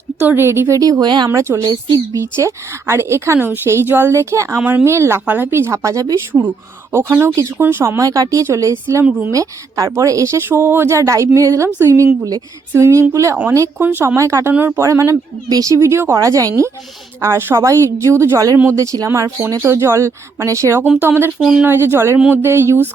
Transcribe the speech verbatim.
তো রেডি ফেডি হয়ে আমরা চলে এসেছি বিচে। আর এখানেও সেই জল দেখে আমার মেয়ের লাফালাফি ঝাপাঝাপি শুরু। ওখানেও কিছুক্ষণ সময় কাটিয়ে চলে এসেছিলাম রুমে। তারপরে এসে সোজা ডাইভ মেরে দিলাম সুইমিং পুলে। সুইমিং পুলে অনেকক্ষণ সময় কাটানোর পরে মানে বেশি ভিডিও করা যায়নি, আর সবাই যেহেতু জলের মধ্যে ছিলাম, আর ফোনে তো জল মানে সেরকম তো আমাদের ফোন নয় যে জলের মধ্যে ইউজ